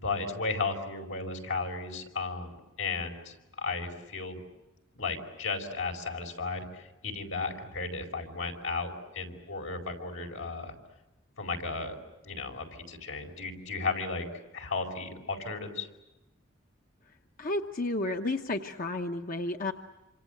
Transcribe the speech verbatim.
but it's way healthier, way less calories, um, and I feel, like, just as satisfied eating that compared to if I went out and or or if I ordered, uh, from, like, a, you know, a pizza chain. Do you do you have any, like, healthy alternatives? I do, or at least I try anyway.